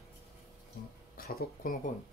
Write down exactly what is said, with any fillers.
この角っこの方に